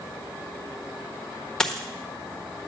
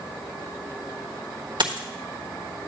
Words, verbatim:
(no speech)